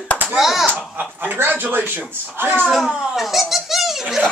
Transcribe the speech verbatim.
Wow! Congratulations, Jason. Oh.